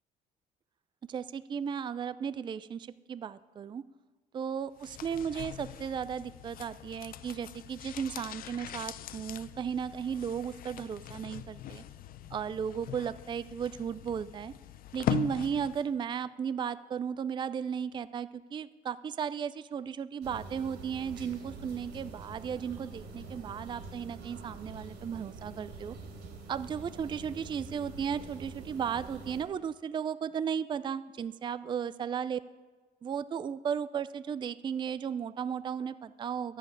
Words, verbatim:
जैसे कि मैं अगर अपने रिलेशनशिप की बात करूँ, तो उसमें मुझे सबसे ज़्यादा दिक्कत आती है कि जैसे कि जिस इंसान के मैं साथ हूँ, कहीं न कहीं लोग उस पर भरोसा नहीं करते। अ, लोगों को लगता है कि वो झूठ बोलता है। लेकिन वहीं अगर मैं अपनी बात करूँ तो मेरा दिल नहीं कहता, क्योंकि काफ़ी सारी ऐसी छोटी-छोटी बातें होती हैं जिनको सुनने के बाद या जिनको देखने के बाद आप कहीं न कहीं सामने वाले पे भरोसा करते हो। अब जब वो छोटी-छोटी चीज़ें होती हैं, छोटी-छोटी बात होती है ना, वो दूसरे लोगों को तो नहीं पता, जिनसे आप अ, सलाह ले वो तो ऊपर-ऊपर से जो देखेंगे, जो मोटा-मोटा उन्हें पता होगा